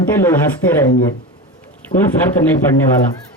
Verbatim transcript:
लोग हंसते रहेंगे, कोई फर्क नहीं पड़ने वाला।